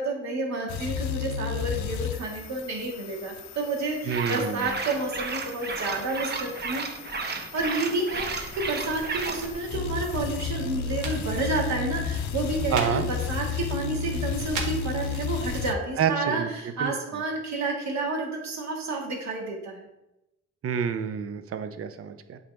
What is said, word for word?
तो मैं ये मानती हूँ कि मुझे साल भर गेहूँ खाने को नहीं मिलेगा, तो मुझे हुँ। बरसात का मौसम भी बहुत ज़्यादा मिस करती हूँ। और ये भी है कि बरसात के मौसम में ना जो हमारा पॉल्यूशन लेवल बढ़ जाता है ना, वो भी हाँ, कहते हैं कि हाँ। बरसात के पानी से एकदम से उसकी परत है वो हट जाती है, सारा एब्सोल्युटली, बिल्कुल। आसमान खिला-खिला और एकदम साफ-साफ दिखाई देता है। हुँ, समझ गया, समझ गया।